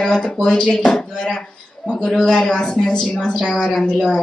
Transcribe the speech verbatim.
తర్వాత పోయిటరీ ద్వారా మా గురువు గారు వాసనేల శ్రీనివాసరావు గారు అందులో